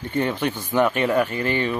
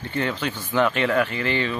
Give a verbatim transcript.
اللي كاين في الزناقي الى اخره.